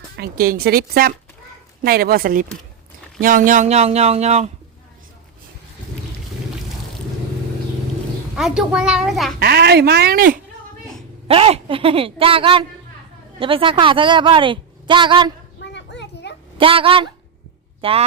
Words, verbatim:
กางเกงสลิปซ้ำได้แต่บ่สลิปยองยองยองยองยองอาจุกมาแล้วจ้ะไอ้มายังนี่เฮ้ยจ้าก่อนจะไปซักผ้าซักเสื้อบ่ดิจ้าก่อนมาน้ำเอื้อทีเดียวจ้าก่อนจ้า